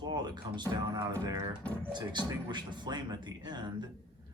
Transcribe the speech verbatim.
ball that comes down out of there to extinguish the flame at the end.